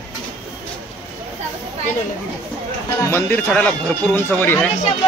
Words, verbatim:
मंदिर चढायला भरपूर उंचावरी आहे.